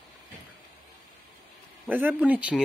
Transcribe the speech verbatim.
Mas é bonitinha.